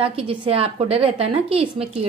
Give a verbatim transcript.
ताकि जिससे आपको डर रहता है ना कि इसमें कीड़े